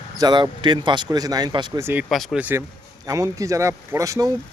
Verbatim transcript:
যারা ten pass করেছে, nine pass করেছে, এইট পাস করেছে, এমনকি যারা পড়াশোনাও